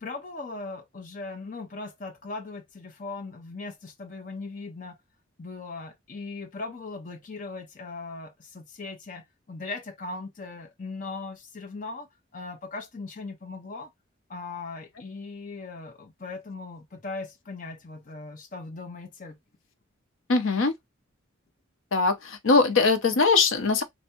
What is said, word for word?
пробовала уже, ну, просто откладывать телефон в место, чтобы его не видно было, и пробовала блокировать, а, соцсети, удалять аккаунты, но всё равно, а, пока что ничего не помогло. А, и поэтому пытаюсь понять, вот, э, что вы думаете. Мгм. Так. Ну, д э, ты знаешь, на са